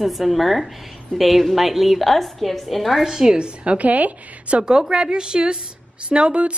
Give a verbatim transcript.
and Myrrh, they might leave us gifts in our shoes, okay? So go grab your shoes, snow boots